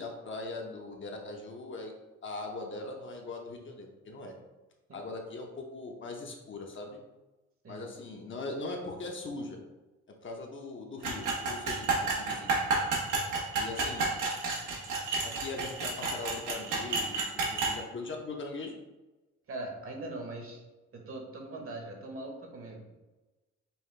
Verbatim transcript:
a praia do, de Aracaju, a água dela não é igual a do Rio de Janeiro, porque não é. A água daqui é um pouco mais escura, sabe? Sim. Mas assim, não é, não é porque é suja, é por causa do, do rio. E assim, aqui a gente já passará no caranguejo. Eu já comeu caranguejo? Cara, ainda não, mas eu tô, tô com vontade, cara. Tô maluco pra comer.